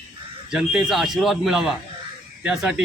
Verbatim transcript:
जनतेचा आशीर्वाद मिळावा त्यासाठी